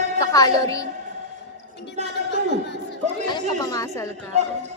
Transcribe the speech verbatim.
Sa calorie. Ano pa pamasal ka?